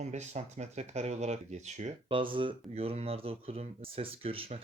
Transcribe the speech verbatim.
on beş santimetre kare olarak geçiyor. Bazı yorumlarda okudum, ses görüşme